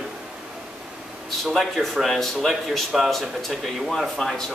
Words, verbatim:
select your friends, select your spouse in particular. You want to find some